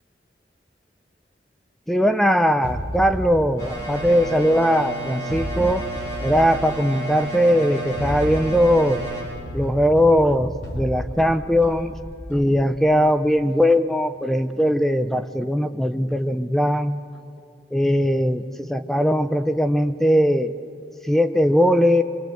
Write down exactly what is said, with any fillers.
Sí, buenas, Carlos. Acá te saluda Francisco. Era para comentarte de que estaba viendo los juegos de la Champions y han quedado bien buenos. Por ejemplo, el de Barcelona con el Inter de Milán. Eh, se sacaron prácticamente siete goles.